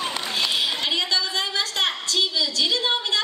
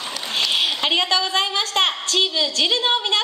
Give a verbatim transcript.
ありがとうございました。チームジルの皆さん